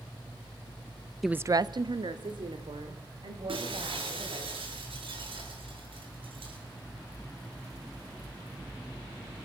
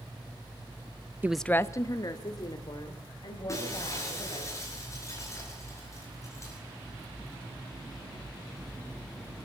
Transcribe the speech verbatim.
She was dressed in her nurse's uniform and wore the badge of the